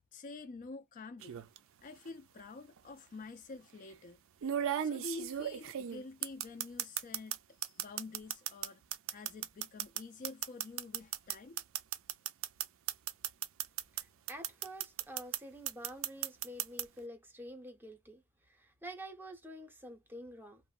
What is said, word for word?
say no Tu calmly. vas. I feel proud of myself later. Nolan So, et do you ciseaux et feel crayon. guilty when you set boundaries, or has it become easier for you with time? At first, uh, setting boundaries made me feel extremely guilty, like I was doing something wrong.